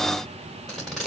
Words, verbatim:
(no speech)